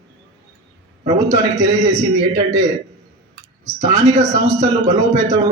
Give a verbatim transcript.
ప్రభుత్వానికి తెలియజేసింది ఏంటంటే స్థానిక సంస్థలు బలోపేతంలో